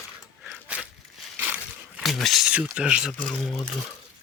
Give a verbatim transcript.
І ось цю теж заберу воду.